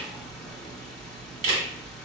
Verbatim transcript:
(no speech)